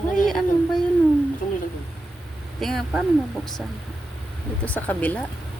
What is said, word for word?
Ay, ano ba yun? Tingnan, paano mabuksan? Dito sa kabila.